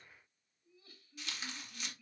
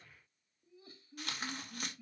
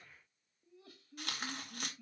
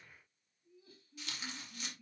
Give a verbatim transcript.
(no speech)